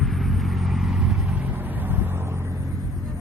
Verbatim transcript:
(no speech)